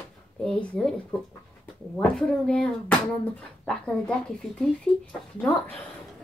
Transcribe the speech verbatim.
the easy to do it. Just put one foot on the ground, one on the back of the deck if you're goofy. If not,